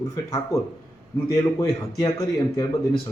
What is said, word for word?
ઉર્ફે ઠાકોર નું તે લોકોએ હત્યા કરી અને ત્યારબાદ એને